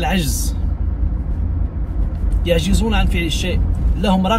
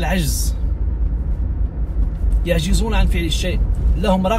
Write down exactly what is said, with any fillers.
العجز، يعجزون عن فعل الشيء، لهم